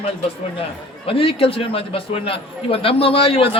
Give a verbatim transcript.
ಮಾಡಿ ಬಸವಣ್ಣ ಅನೇಕ ಕೆಲಸಗಳು ಮಾಡಿ ಬಸವಣ್ಣ. ಇವ ನಮ್ಮವ, ಇವ